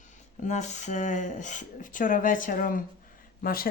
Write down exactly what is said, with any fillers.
У нас вчора вечором машина